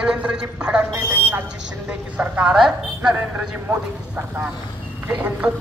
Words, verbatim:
देवेंद्र जी फडणवीस, एकनाथ जी शिंदे की सरकार है, नरेंद्र जी मोदी की सरकार है। ये हिंदुत्व